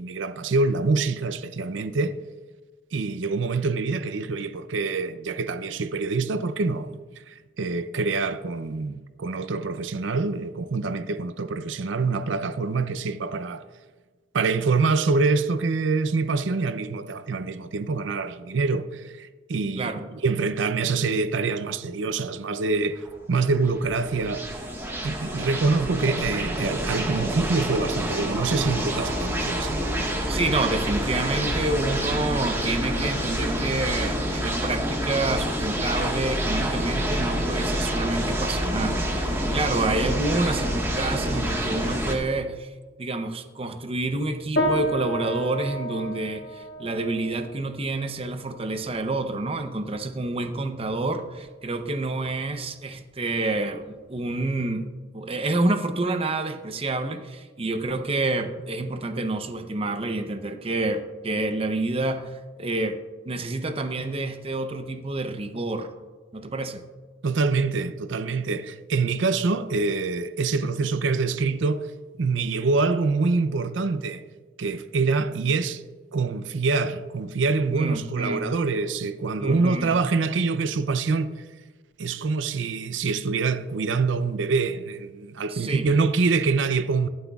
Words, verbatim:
mi gran pasión, la música especialmente, y llegó un momento en mi vida que dije, oye, ¿por qué, ya que también soy periodista, ¿por qué no eh, crear con, con otro profesional, eh, conjuntamente con otro profesional, una plataforma que sirva para, para informar sobre esto que es mi pasión y al mismo, al mismo tiempo ganar dinero? Y, claro. y enfrentarme a esa serie de tareas más tediosas, más de, más de burocracia. Reconozco que eh, eh, al principio fue bastante bueno. No sé si en tu caso también es así. Sí, no, definitivamente uno tiene que entender que las prácticas sustentables evidentemente no puede ser solamente pasional. Claro, hay algunas circunstancias en las que uno puede, digamos, construir un equipo de colaboradores en donde la debilidad que uno tiene sea la fortaleza del otro, ¿no? Encontrarse con un buen contador creo que no es, este, un, es una fortuna nada despreciable, y yo creo que es importante no subestimarla y entender que, que la vida eh, necesita también de este otro tipo de rigor, ¿no te parece? Totalmente, totalmente. En mi caso, eh, ese proceso que has descrito me llevó a algo muy importante, que era y es confiar, confiar en buenos colaboradores. Cuando uno trabaja en aquello que es su pasión, es como si, si estuviera cuidando a un bebé. Al principio sí. no quiere que nadie ponga